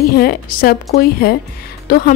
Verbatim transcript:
है, सब कोई है, तो हम